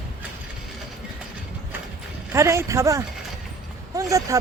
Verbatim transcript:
가령이 타봐. 혼자 타봐.